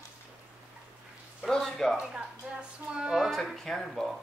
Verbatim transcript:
What else you got? I got this one. Oh, it looks like a cannonball.